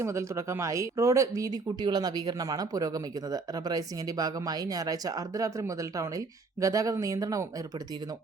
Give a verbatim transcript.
മുതൽ തുടക്കമായി റോഡ് വീതി കൂട്ടിയുള്ള നവീകരണമാണ് പുരോഗമിക്കുന്നത്. റബ്ബറൈസിംഗിന്റെ ഭാഗമായി ഞായറാഴ്ച അർദ്ധരാത്രി മുതൽ ടൗണിൽ ഗതാഗത നിയന്ത്രണവും ഏർപ്പെടുത്തിയിരുന്നു.